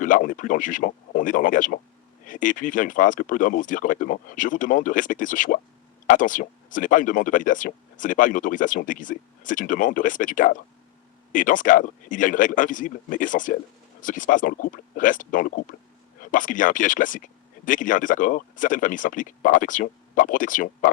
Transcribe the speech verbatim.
que là, on n'est plus dans le jugement, on est dans l'engagement. Et puis vient une phrase que peu d'hommes osent dire correctement. Je vous demande de respecter ce choix. Attention, ce n'est pas une demande de validation, ce n'est pas une autorisation déguisée. C'est une demande de respect du cadre. Et dans ce cadre, il y a une règle invisible mais essentielle. Ce qui se passe dans le couple reste dans le couple. Parce qu'il y a un piège classique. Dès qu'il y a un désaccord, certaines familles s'impliquent par affection, par protection, par